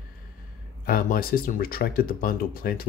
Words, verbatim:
Uh, my assistant retracted the bundle planter